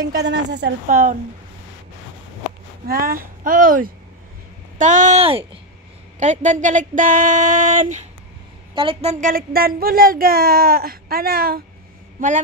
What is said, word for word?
ka na sa cellphone. Ha? Oy. Tay. Kalikdan, kalikdan. Kalikdan, kalikdan. Bulaga. Ano? Malam